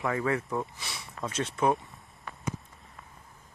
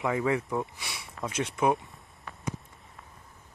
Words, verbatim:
play with, but I've just put